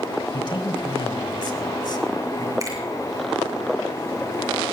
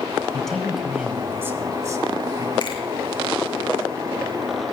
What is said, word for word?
You take the command.